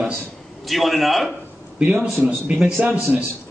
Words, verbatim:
Do you want to know? Biliyor musunuz? Bilmek ister misiniz?